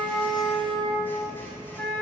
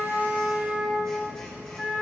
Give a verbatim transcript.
(no speech)